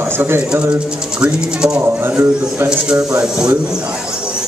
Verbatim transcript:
Okay, another green ball under the fence there by blue.